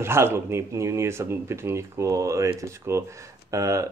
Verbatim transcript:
razlog nije, nije sad u pitanju njihovo etičko